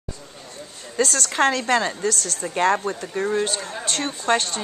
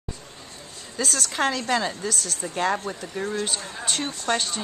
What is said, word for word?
This is Connie Bennett. This is the Gab with the Gurus. Two questions